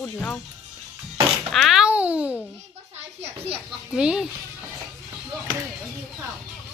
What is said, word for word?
อุ่นเนาะอ้าวมี